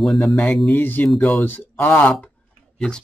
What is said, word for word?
When the magnesium goes up, it's